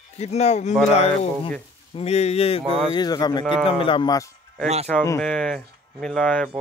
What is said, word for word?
कितना मिला है ये ये ये जगह में कितना मिला मांस? एक साल में मिला है